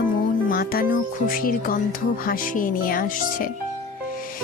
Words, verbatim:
মন মাতানো খুশির গন্ধ ভাসিয়ে নিয়ে আসছে।